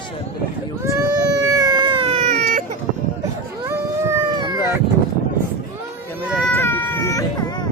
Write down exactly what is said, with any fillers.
আমরা ক্যামেরায় চাকরি